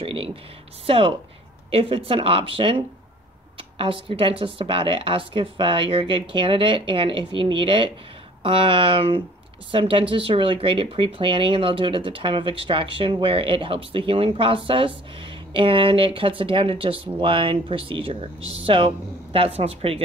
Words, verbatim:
frustrating. So if it's an option, ask your dentist about it. Ask if uh, you're a good candidate and if you need it. Um, some dentists are really great at pre-planning, and they'll do it at the time of extraction where it helps the healing process, and it cuts it down to just one procedure. So that sounds pretty good.